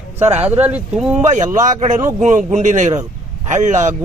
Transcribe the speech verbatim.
sir ಅದರಲ್ಲಿ ತುಂಬ ಎಲ್ಲ ಕಡೆನೂ ಗುಂಡಿನೇ ಇರೋದು, ಹಳ್ಳ